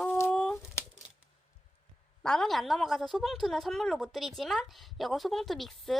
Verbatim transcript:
만 원이 안 넘어가서 소봉투는 선물로 못 드리지만 이거 소봉투 믹스